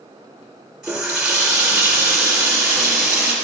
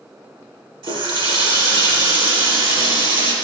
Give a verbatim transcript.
(no speech)